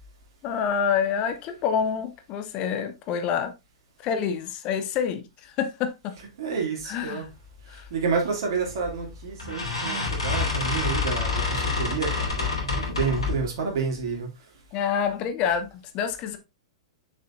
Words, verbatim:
Ai, ai, que bom que você foi lá. Feliz, é isso aí. É isso, eu liguei mais pra saber dessa notícia aí que tinha chegado, a família aí da, da consultoria. Muito bem, muito bem, os parabéns aí, viu? Ah, obrigado. Se Deus quiser.